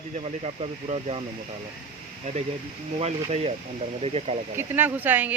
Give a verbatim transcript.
दीजिए मालिक, आपका भी पूरा जाम है मोटाला। देखिए मोबाइल घुसाइए अंदर में, देखिए काला काला कितना घुसाएंगे।